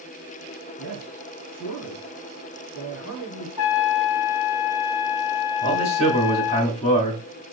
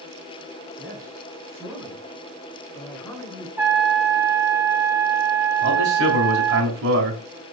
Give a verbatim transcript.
All this silver was a time of glory.